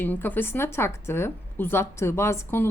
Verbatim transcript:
kafasına taktığı, uzattığı bazı konular